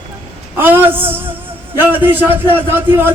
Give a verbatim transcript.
आज या देशातल्या जातीवाद